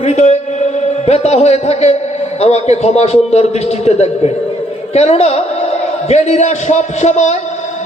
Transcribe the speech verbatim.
হৃদয়ে ব্যথা হয়ে থাকে আমাকে ক্ষমা সুন্দর দৃষ্টিতে দেখবেন, কেননা জ্ঞানীরা সব সময়